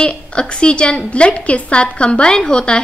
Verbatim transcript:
oxygen blood के साथ combine होता है